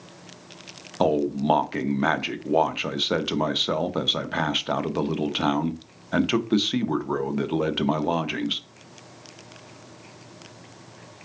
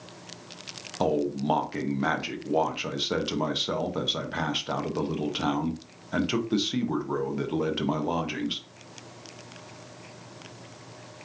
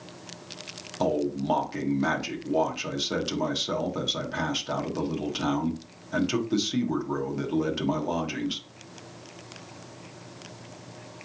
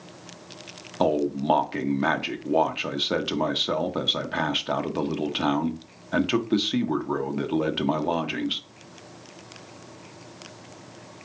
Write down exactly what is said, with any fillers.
Oh, mocking magic watch, I said to myself as I passed out of the little town and took the seaward road that led to my lodgings.